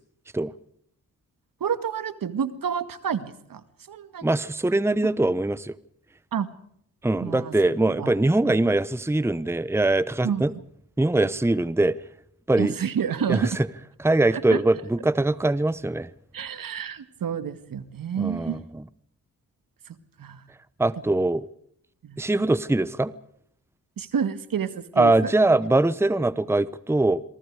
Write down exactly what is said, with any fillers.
人は。ポルトガルって物価は高いんですか？そんなまあ、に。そそれなりだとは思いますよ。あ、うん、だっまあ、そて、もうやっぱりうか。日本が今安すぎるんで、いや、いや高す、んうん。日本が安すぎるんで、やっぱり、安いよ。いや海外行くとやっぱ物価高く感じますよね。そうですようね。ん。そっか。あでも、と、シーフード好きですか？し好きです、好きであ、す。じゃあ、バルセロナとか行くと、